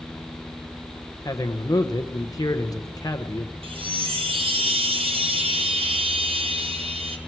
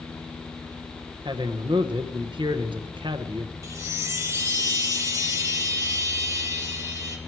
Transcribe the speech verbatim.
Having removed it, we peered into the cavity of